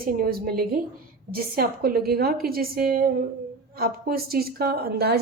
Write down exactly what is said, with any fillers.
ऐसी न्यूज़ मिलेगी जिससे आपको लगेगा कि जैसे आपको इस चीज़ का अंदाज